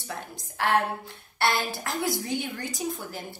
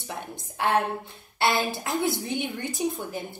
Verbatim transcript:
goosebumps. Um, and I was really rooting for them.